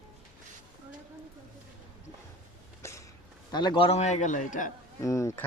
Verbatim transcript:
তাহলে গরম হয়ে গেল এটা। হুম।